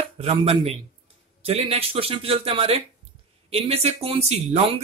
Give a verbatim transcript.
रंबन में। चलिए next question पे चलते हैं हमारे। इनमें से कौन सी लॉन्ग